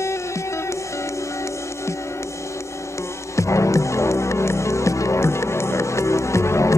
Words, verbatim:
(no speech)